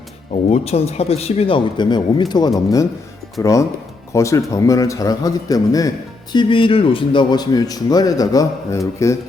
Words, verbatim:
오천사백십이 나오기 때문에 오 미터가 넘는 그런 거실 벽면을 자랑하기 때문에 티비를 놓으신다고 하시면 중간에다가 이렇게